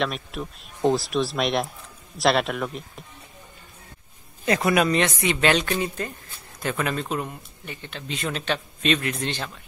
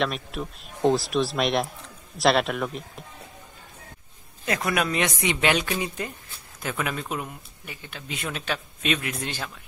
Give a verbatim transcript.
আমি একটু পোজ টোজ মাইরা জায়গাটার লগে। এখন আমি আছি ব্যালকনিতে। তো এখন আমি করুম লাইক এটা ভীষণ একটা ফেভারিট জিনিস আমার।